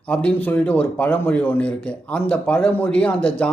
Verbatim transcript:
அப்படின்னு சொல்லிட்டு ஒரு பழமொழி ஒன்று இருக்குது. அந்த பழமொழியை அந்த ஜா